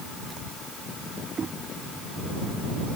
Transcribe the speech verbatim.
(no speech)